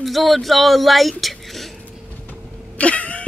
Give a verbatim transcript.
so it's all light.